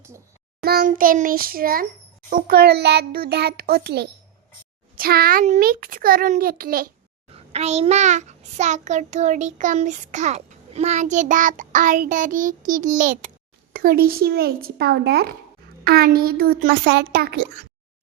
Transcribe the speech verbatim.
मग ते मिश्रण उकळल्या दुधात ओतले, छान मिक्स करून घेतले. आईमा, साखर थोडी कमीच खाल, माझे दात ऑलरेडी किडलेत. थोडीशी वेलची पावडर आणि दूध मसाला टाकला.